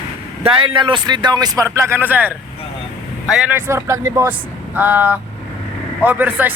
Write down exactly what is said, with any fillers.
Dahil na loose lead daw ang spark plug, ano sir? Uh-huh. Ayan ang spark plug ni boss. Uh, oversized